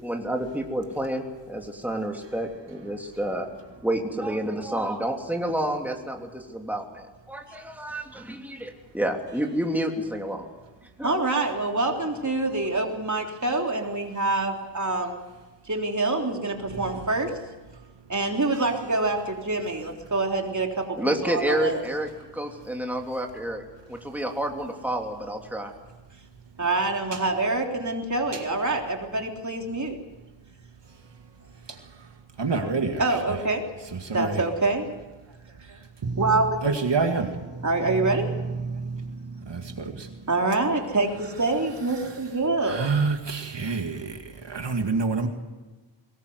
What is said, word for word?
When other people are playing, as a son of respect, just uh, wait until the end of the song. Don't sing along. That's not what this is about, man. Or sing along, but be muted. Yeah, you, you mute and sing along. All right. Well, welcome to the Open Mic Show, and we have um, Jimmy Hill, who's going to perform first. And who would like to go after Jimmy? Let's go ahead and get a couple. Let's get Eric. Eric goes, and then I'll go after Eric, which will be a hard one to follow, but I'll try. All right, and we'll have Eric and then Joey. All right, everybody please mute. I'm not ready. Actually. Oh, okay. So sorry. That's okay. Well, actually, I am. Are, are you ready? I suppose. All right, take the stage, Mister Hill. Okay, I don't even know what I'm